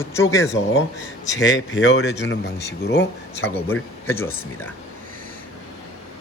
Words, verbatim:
쪽에서 재배열해 주는 방식으로 작업을 해 주었습니다.